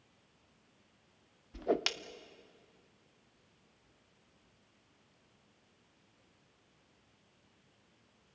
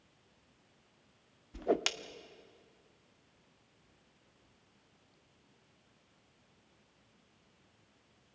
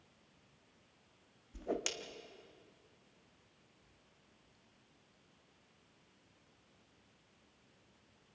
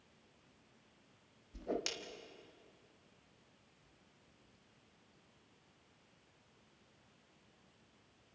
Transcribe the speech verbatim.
(no speech)